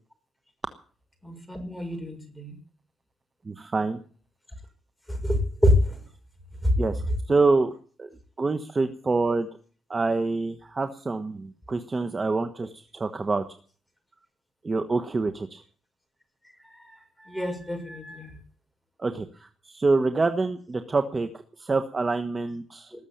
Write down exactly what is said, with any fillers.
I'm fine. How are you doing today? I'm fine. Yes. So, going straight forward, I have some questions I want us to talk about. You're okay with it? Yes, definitely. Okay. So, regarding the topic self alignment